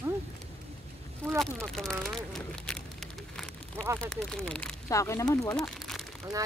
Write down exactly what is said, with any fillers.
Hmm? Wala akong mapangangan. Baka sa titingnan. Sa akin naman wala.